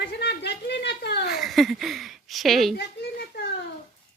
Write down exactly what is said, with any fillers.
সেই